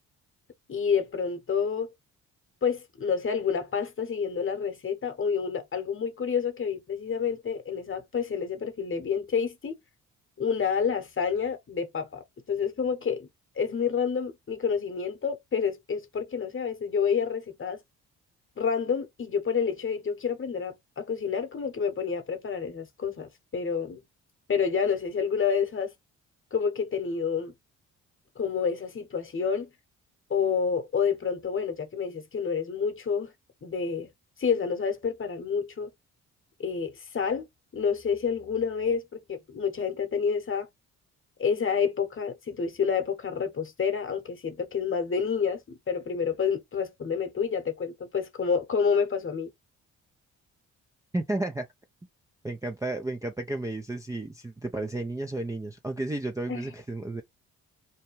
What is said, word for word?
y de pronto, pues, no sé, alguna pasta siguiendo la receta o una- algo muy curioso que vi precisamente en esa, pues, en ese perfil de Bien Tasty, una lasaña de papa. Entonces, como que es muy random mi conocimiento, pero es, es porque, no sé, a veces yo veía recetas random y yo por el hecho de yo quiero aprender a, a cocinar, como que me ponía a preparar esas cosas, pero, pero ya no sé si alguna vez has como que tenido como esa situación o, o de pronto, bueno, ya que me dices que no eres mucho de, sí, o sea, no sabes preparar mucho, eh, sal, no sé si alguna vez, porque mucha gente ha tenido esa, esa época, si tuviste una época repostera, aunque siento que es más de niñas, pero primero pues respóndeme tú y ya te cuento pues cómo, cómo me pasó a mí. Me encanta, me encanta que me dices si, si te parece de niñas o de niños. Aunque sí, yo también pienso que es más de...